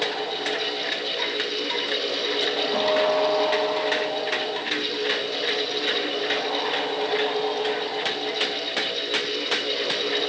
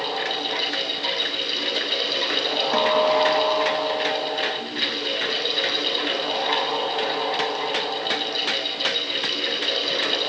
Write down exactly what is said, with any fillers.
(no speech)